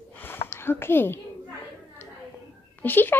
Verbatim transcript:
Okay. Is she trying?